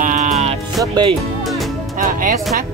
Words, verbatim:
à, Shopee S H